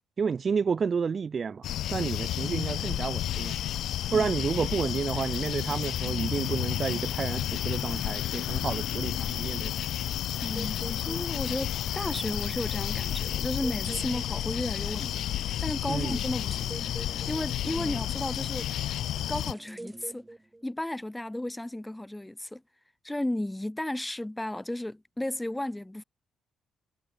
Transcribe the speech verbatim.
因为你经历过更多的历练嘛，那你的情绪应该更加稳定。不然你如果不稳定的话，你面对他们的时候，一定不能在一个泰然处之的状态，去很好的处理他们，面对他们。嗯，就是我觉得大学我是有这样的感觉的，就是每次期末考会越来越稳定，但是高中真的不行，因为因为你要知道，就是高考只有一次，一般来说大家都会相信高考只有一次，就是你一旦失败了，就是类似于万劫不复。